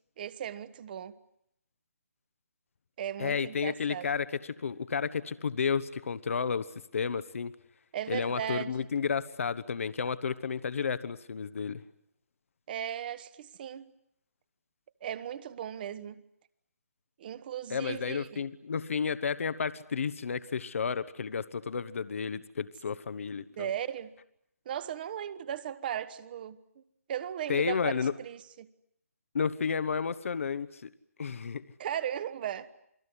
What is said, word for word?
Esse é muito bom. É É, muito e tem aquele engraçado. cara que é tipo, o cara que é tipo Deus, que controla o sistema, assim. É Ele é um ator verdade. muito engraçado também, que é um ator que também tá direto nos filmes dele. É, acho que sim. É muito bom mesmo. É, mas daí no Inclusive, fim, no fim até tem a parte triste, né? Que você chora, porque ele gastou toda a vida dele, desperdiçou a família e tal. sério? Nossa, eu não lembro dessa parte, Lu. Eu não lembro Tem, da mano, parte no, triste. no fim é mó emocionante. Caramba!